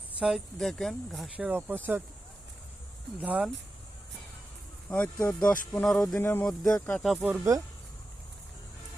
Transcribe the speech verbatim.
Side দেখেন ঘাসের অপসাইড ধান হয়তো দশ পনেরো দিনের মধ্যে কাটা পড়বে।